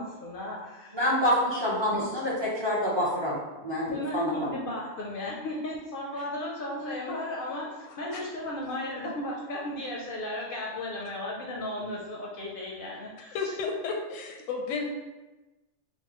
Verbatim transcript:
Mən baxmışam hamısına və təkrar da baxıram. Mən fanımam. Mən baxdım yəni. Sorguladığım çox şey var, amma mən də Stefan Mayer'dən başqa digər şeyləri qəbul eləmək olar. Bir də onun özü okey deyil yəni. O bir